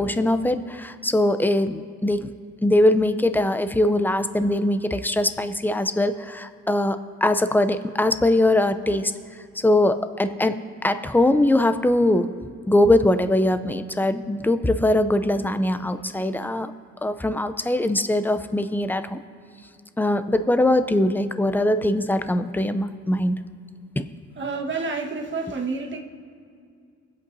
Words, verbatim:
motion of it. So it, they they will make it, uh, if you will ask them, they'll make it extra spicy as well, uh, as according as per your uh, taste. So at, at at home you have to go with whatever you have made. So I do prefer a good lasagna outside, uh, uh, from outside instead of making it at home. Uh, but what about you? Like, what are the things that come up to your mi- mind? Uh, well, I prefer paneer tikka